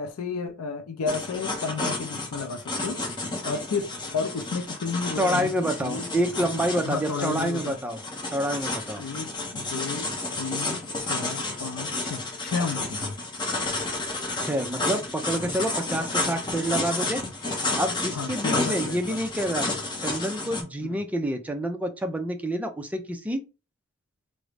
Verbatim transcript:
ऐसे ही ग्यारह से पंद्रह के बीच में लगा सकते हो। और फिर और उसमें कितनी चौड़ाई में बताओ, एक लंबाई बता दिया, चौड़ाई में बताओ, चौड़ाई में बताओ। छः मतलब पकड़ के चलो पचास से साठ पेड़ लगा दोगे। अब इसके बीच में ये भी नहीं कह रहा, चंदन को जीने के लिए, चंदन को अच्छा बनने के लिए ना उसे किसी